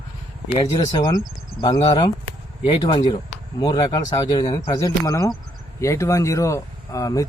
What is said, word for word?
Eight zero seven బంగారం eight one zero మూడు రకాల సాగు చేయడం జరిగింది. ప్రజెంట్ మనము ఎయిట్ వన్ జీరో